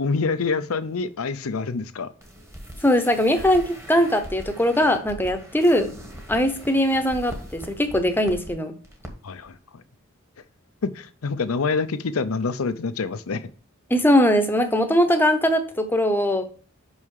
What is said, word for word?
お土産屋さんにアイスがあるんですか？そうです。なんか三原眼科っていうところがなんかやってるアイスクリーム屋さんがあって、それ結構でかいんですけど、はいはいはい。なんか名前だけ聞いたらなんだそれってなっちゃいますね。え、そうなんです。なんかもともと眼科だったところを